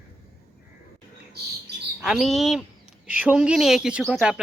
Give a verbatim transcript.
আমি সঙ্গী নিয়ে কিছু কথা